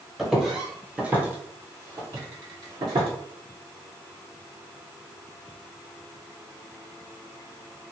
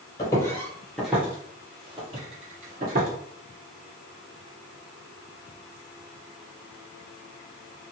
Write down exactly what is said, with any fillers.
(no speech)